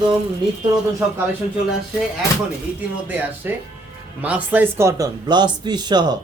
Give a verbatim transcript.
একদম নিত্য নতুন সব কালেকশন চলে আসছে, এখনই ইতিমধ্যে আসছে মাসলাইজ কটন ব্লাউজ পিস সহ।